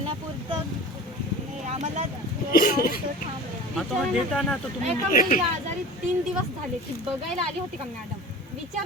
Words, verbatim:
आम्हाला देता ना तो तुम्ही आजारी तीन दिवस झाले की बघायला आली होती का मॅडम? विचार